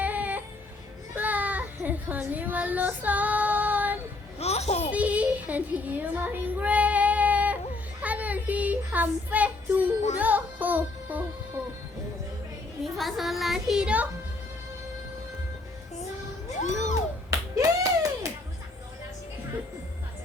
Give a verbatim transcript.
ปลาเห็นคนนี้มันโลซอนสีเห็นที่มาฮิงเร่ฮันนี่ทำเฟจูโดโฮโฮโฮมีฟาซอนลาทีโด